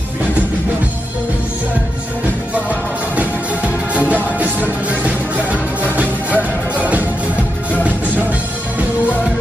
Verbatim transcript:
(no speech)